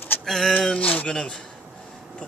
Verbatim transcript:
And we're gonna